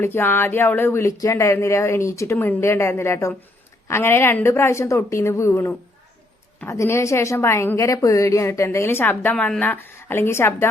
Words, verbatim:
വിളിക്കും. ആദ്യം അവള് വിളിക്കണ്ടായിരുന്നില്ല, എണീച്ചിട്ട് മിണ്ടുകയുണ്ടായിരുന്നില്ല കേട്ടോ. അങ്ങനെ രണ്ട് പ്രാവശ്യം തൊട്ടിന്ന് വീണു. അതിനുശേഷം ഭയങ്കര പേടിയാണ് കേട്ടോ. എന്തെങ്കിലും ശബ്ദം വന്ന അല്ലെങ്കിൽ ശബ്ദം